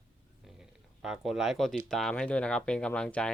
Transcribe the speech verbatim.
ฝากกดไลค์กดติดตามให้ด้วยนะครับเป็นกำลังใจ